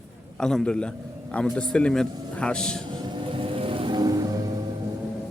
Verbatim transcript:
আলহামদুলিল্লাহ আমাদের সেলিমের হাঁস